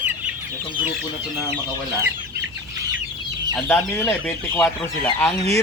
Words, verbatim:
Itong grupo na to na makawala. Ang dami nila eh, twenty-four sila. Ang hirap.